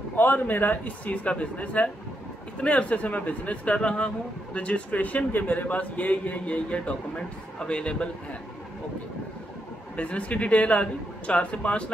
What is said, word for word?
और मेरा इस चीज़ का बिजनेस है, इतने अरसे से मैं बिजनेस कर रहा हूँ, रजिस्ट्रेशन के मेरे पास ये ये ये ये डॉक्यूमेंट्स अवेलेबल हैं। ओके, बिजनेस की डिटेल आ गई, चार से पाँच